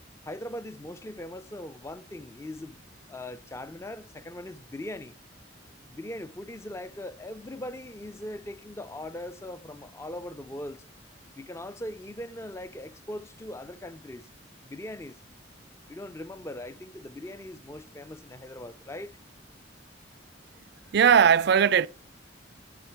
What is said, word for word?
Hyderabad is mostly famous. Uh, one thing is uh, Charminar. Second one is biryani. Biryani food is like uh, everybody is uh, taking the orders uh, from all over the world. We can also even uh, like exports to other countries. Biryanis. We don't remember. I think the biryani is most famous in Hyderabad, right? Yeah, I forgot it.